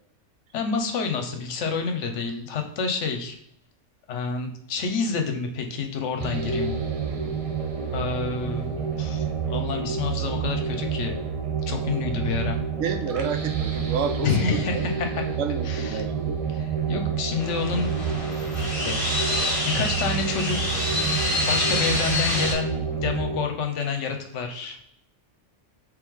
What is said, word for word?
Ha, masa oyunu aslında, bilgisayar oyunu bile değil. Hatta şey, e, şeyi izledin mi peki? Dur oradan gireyim. Ee, Allah'ım, isim hafızam o kadar kötü ki. Çok ünlüydü bir ara. Benim de merak etme. Çok rahat ol. Ben de çok merak ettim. Yok, şimdi onun birkaç tane çocuk, başka bir evrenden gelen Demogorgon denen yaratıklar.